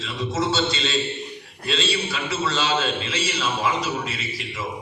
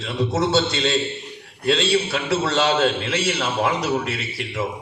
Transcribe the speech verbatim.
நம்ம குடும்பத்திலே எதையும் கண்டுகொள்ளாத நிலையில் நாம் வாழ்ந்து கொண்டிருக்கின்றோம்.